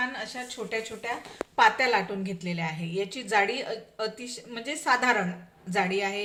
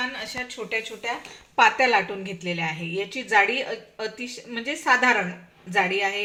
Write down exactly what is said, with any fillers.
अशा छोट्या छोट्या पात्या लाटून घेतलेल्या आहे. याची जाडी अतिशय म्हणजे साधारण जाडी आहे.